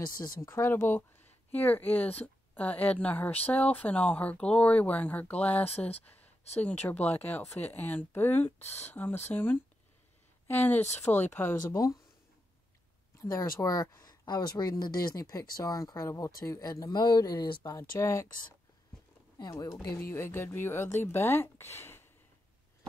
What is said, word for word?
This is incredible. Here is uh, Edna herself in all her glory, wearing her glasses, signature black outfit, and boots, I'm assuming. And it's fully posable. There's where I was reading the Disney Pixar Incredible two Edna Mode. It is by Jax. And we will give you a good view of the back.